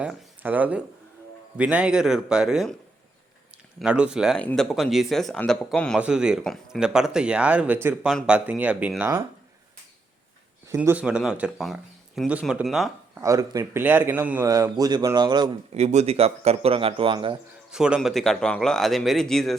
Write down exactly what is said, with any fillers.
அதாவது விநாயகர் இருப்பார் நடுஸில், இந்த பக்கம் ஜீசஸ், அந்த பக்கம் மசூதி இருக்கும். இந்த படத்தை யார் வச்சுருப்பான்னு பார்த்தீங்க அப்படின்னா ஹிந்துஸ் மட்டும்தான் வச்சுருப்பாங்க. ஹிந்துஸ் மட்டும்தான் அவருக்கு பிள்ளையாருக்கு என்ன பூஜை பண்ணுவாங்களோ, விபூதி கா கற்பூரம் காட்டுவாங்க, சூடம்பத்தி காட்டுவாங்களோ, அதேமாரி ஜீசஸ்